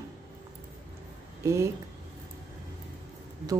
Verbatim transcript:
एक दो